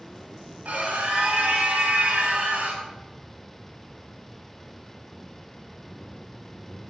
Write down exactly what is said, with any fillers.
(no speech)